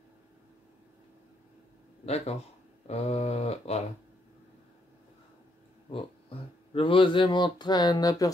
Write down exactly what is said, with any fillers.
D'accord. Euh, voilà. Bon. Je vous ai montré un aperçu